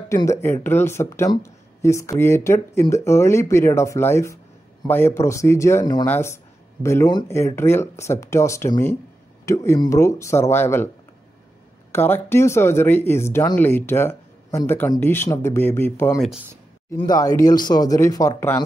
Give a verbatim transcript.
in the atrial septum is created in the early period of life by a procedure known as balloon atrial septostomy to improve survival. Corrective surgery is done later when the condition of the baby permits. In the ideal surgery for trans